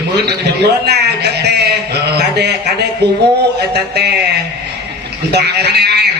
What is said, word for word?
menang tete kade kade kubu eta teh entong air